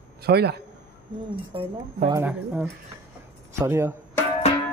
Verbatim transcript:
सही ला सही ला सरियो